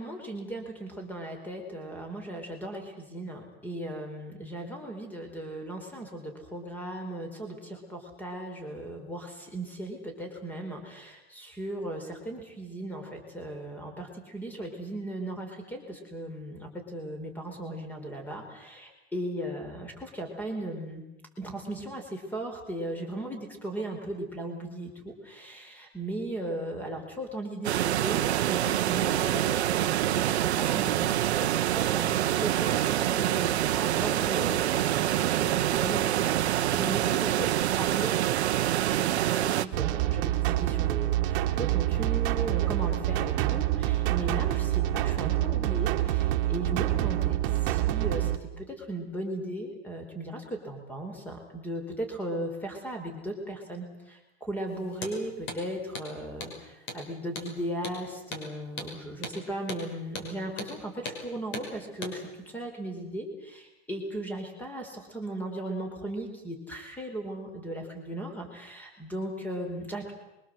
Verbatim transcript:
J'ai une idée un peu qui me trotte dans la tête. Euh, alors moi, j'a- j'adore la cuisine et euh, j'avais envie de, de lancer un sorte de programme, une sorte de petit reportage, euh, voire s- une série peut-être même, sur euh, certaines cuisines en fait, euh, en particulier sur les cuisines nord-africaines parce que hum, en fait euh, mes parents sont originaires de là-bas et heu, je trouve qu'il y a pas une, hem, une transmission assez forte et heu, j'ai vraiment envie d'explorer un peu les plats oubliés et tout. Mais heu, alors tu vois, autant l'idée me plaît, le fait de faire en sorte que, heu, je maîtrise aussi assez bien l'anglais, heu, donc heu, j'avais des idées sur le le contenu, heu, comment le faire et tout. Mais là, je sais pas, je suis un peu embrouillée et je me demandais si, heu, c'était peut-être une bonne idée, heu, tu me diras ce que tu en penses, de peut-être, heu, faire ça avec d'autres personnes. Collaborer peut-être, heu, avec d'autres vidéastes, heu, ou je je sais pas, mais, hem, j'ai l'impression qu'en fait je tourne en rond parce que je suis toute seule avec mes idées et que j'arrive pas à sortir de mon environnement premier qui est très loin de l'Afrique du Nord. Donc, hem, j'arrive